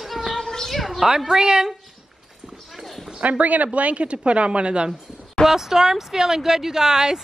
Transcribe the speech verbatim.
I'm bringing, I'm bringing a blanket to put on one of them. Well, Storm's feeling good, you guys.